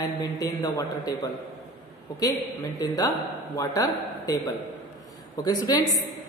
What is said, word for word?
and maintain the water table. Okay, maintain the water table. Okay students,